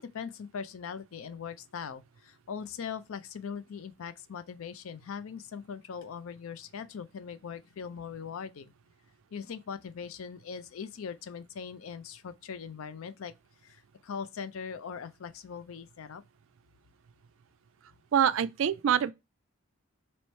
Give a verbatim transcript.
depends on personality and work style. Also, flexibility impacts motivation. Having some control over your schedule can make work feel more rewarding. You think motivation is easier to maintain in structured environment like a call center or a flexible way setup? Well, I think motiv-